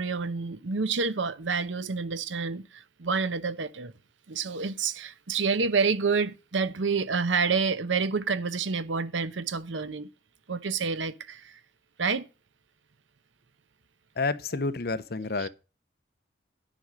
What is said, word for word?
on mutual va- values and understand one another better. So it's it's really very good that we uh, had a very good conversation about benefits of learning. What you say, like, right? Absolutely, you are saying right.